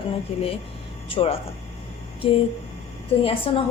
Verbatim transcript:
करने के लिए छोड़ा था कि कहीं ऐसा ना हो